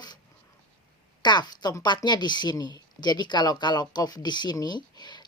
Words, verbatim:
kaf tempatnya di sini. Jadi kalau kalau kof di sini